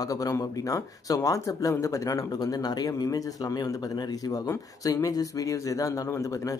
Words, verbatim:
பார்க்க போகிறோம் அப்படின்னா ஸோ வாட்ஸ்அப்பில் வந்து பார்த்தீங்கன்னா நம்மளுக்கு வந்து நிறைய இமேஜஸ் எல்லாமே வந்து பார்த்தீங்கன்னா ரிசீவ் ஆகும். ஸோ இமேஜஸ் வீடியோஸ் எதாக இருந்தாலும் வந்து பார்த்தீங்கன்னா